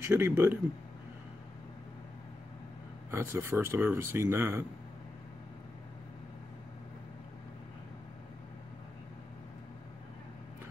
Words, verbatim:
Should he butt him? That's the first I've ever seen that.